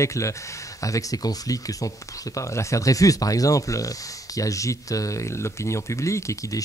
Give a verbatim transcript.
siècle, avec ces conflits que sont, je sais pas, l'affaire Dreyfus par exemple, qui agite l'opinion publique et qui déchire